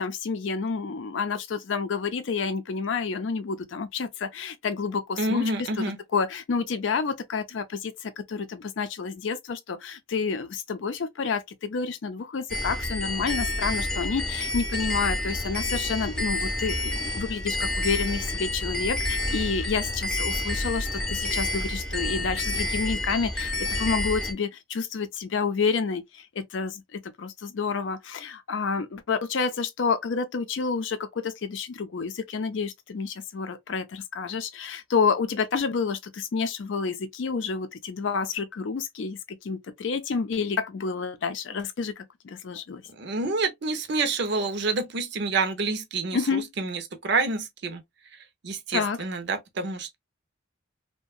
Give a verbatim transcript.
там в семье, ну, она что-то там говорит, а я не понимаю ее, ну, не буду там общаться так глубоко с Мгм, внучкой, что-то мгм. такое. Но у тебя вот такая твоя позиция, которую ты обозначила с детства, что ты с тобой все в порядке, ты говоришь на двух языках, все нормально, странно, что они не понимают. То есть она совершенно, ну, вот ты выглядишь как уверенный в себе человек, и я сейчас услышала, что ты сейчас говоришь, что и дальше с другими языками это помогло тебе чувствовать себя уверенной. Это, з- это просто здорово. А, получается, что когда ты учила уже какой-то следующий другой язык, я надеюсь, что ты мне сейчас его, ра- про это расскажешь, то у тебя тоже было, что ты смешивала языки уже, вот эти два, суржик и русский, с каким-то третьим, или как было дальше? Расскажи, как у тебя сложилось. Нет, не смешивала уже, допустим, я английский ни с Мгм. русским, ни с украинским, Так. естественно, да, потому что